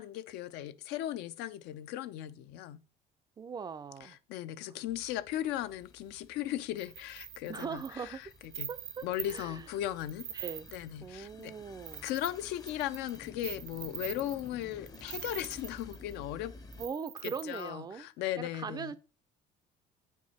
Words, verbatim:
하는 게 그 여자의 새로운 일상이 되는 그런 이야기예요. 우와. 네네. 그래서 김씨가 표류하는 김씨 표류기를 그 여자가 이렇게 멀리서 구경하는. 네. 네네. 네. 오. 그런 식이라면 그게 뭐 외로움을 해결해 준다고 보기는 오, 어렵겠죠. 그렇네요. 약간 네네네. 가면